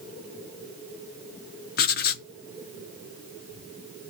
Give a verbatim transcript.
(no speech)